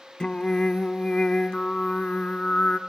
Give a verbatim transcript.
(no speech)